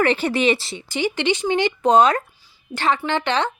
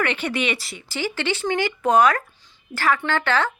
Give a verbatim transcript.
রেখে দিয়েছি। তিরিশ মিনিট পর ঢাকনাটা